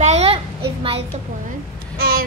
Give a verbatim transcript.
Bella is my disappointment. And